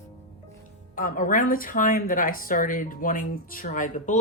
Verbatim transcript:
um, around the time that I started wanting to try the bullet